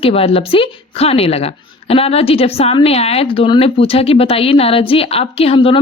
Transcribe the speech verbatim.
के बाद लपसी खाने लगा। नारद जी जब सामने आए तो दोनों ने पूछा कि बताइए नारद जी, आपकी हम दोनों